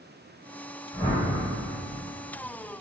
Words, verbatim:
(no speech)